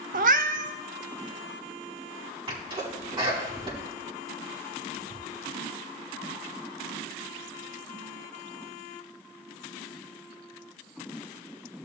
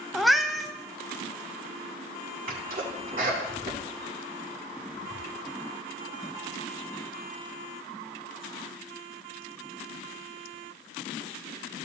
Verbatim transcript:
(no speech)